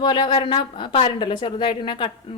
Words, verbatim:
പോലെ വരണ പാലുണ്ടല്ലോ, ചെറുതായിട്ട് ഇങ്ങനെ